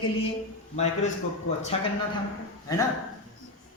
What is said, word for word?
के लिए माइक्रोस्कोप को अच्छा करना था, है ना।